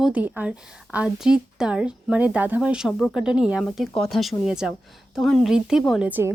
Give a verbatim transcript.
বৌদি আর ঋদ্ধার মানে দাদাভাইয়ের সম্পর্কটা নিয়ে আমাকে কথা শুনিয়ে যাও। তখন ঋদ্ধি বলে যে